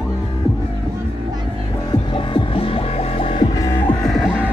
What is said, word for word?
(no speech)